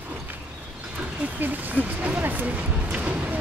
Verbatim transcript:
İstedik. İçine bırak.